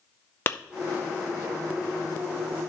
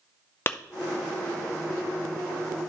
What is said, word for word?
(no speech)